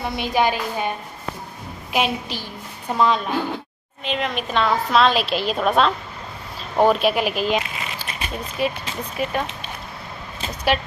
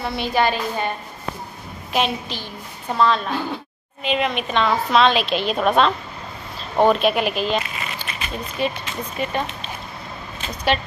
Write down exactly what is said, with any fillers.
Mummy जा रही है कैंटीन सामान लाने। मेरी मम्मी इतना सामान लेके आई है थोड़ा सा, और क्या क्या लेके आई है, ये बिस्किट बिस्किट बिस्किट